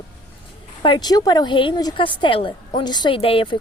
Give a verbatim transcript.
Partiu para o reino de Castela, onde sua ideia foi